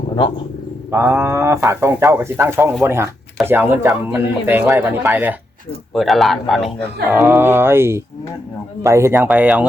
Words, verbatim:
เนาะป้าฝากต้องเจ้าก็สิตั้งช่องบ่นี่ฮะก็สิเอาเงินจำมันแตงไว้วันนี้ไปเลยเปิดตลาดบ้านนี้โอ้ยไปเฮ็ดยังไปเอาเงิน